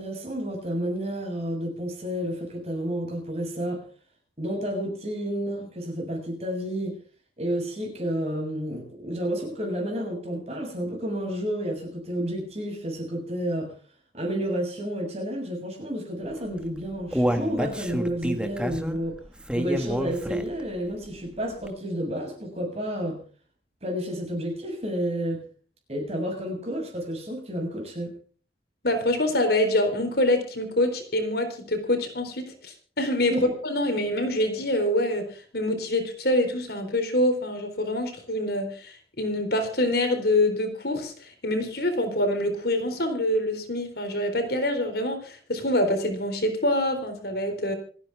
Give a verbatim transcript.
Intéressant de voir ta manière euh, de penser, le fait que tu as vraiment incorporé ça dans ta routine, que ça fait partie de ta vie, et aussi que euh, j'ai l'impression que la manière dont on parle, c'est un peu comme un jeu, il y a ce côté objectif, il y a ce côté euh, amélioration et challenge, et franchement, de ce côté-là, ça me dit bien. Je suis Quan toujours en vaig train de sortir de m'imaginer casa, un nouvel feia chose à molt fred. essayer, et même si je suis pas sportive de base, pourquoi pas euh, planifier cet objectif et, et t'avoir comme coach, parce que je sens que tu vas me coacher. Bah, franchement, ça va être genre mon collègue qui me coach et moi qui te coach ensuite. Mais franchement, non, mais même je lui ai dit, euh, ouais, euh, me motiver toute seule et tout, c'est un peu chaud. Enfin, genre, faut vraiment que je trouve une, une partenaire de, de course. Et même si tu veux, enfin, on pourra même le courir ensemble, le, le S M I. Enfin, j'aurais pas de galère, genre vraiment. Ça se trouve, on va passer devant chez toi. Enfin, ça va être. euh,